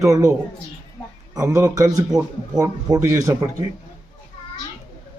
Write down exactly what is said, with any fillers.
వాళ్ళు అందరూ కలిసి పో పోటీ చేసినప్పటికీ